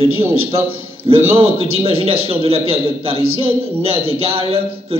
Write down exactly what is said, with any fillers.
De dire, n'est-ce pas, le manque d'imagination de la période parisienne n'a d'égal que